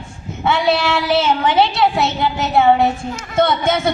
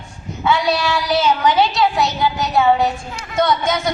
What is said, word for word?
અલે અલે મને કે સહી કરતે જ આવડે છે. તો અત્યાર